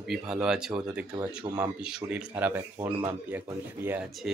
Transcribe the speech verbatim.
খুবই ভালো আছে। ও তো দেখতে পাচ্ছ মাম্পির শরীর খারাপ এখন। মাম্পি এখন শুয়ে আছে।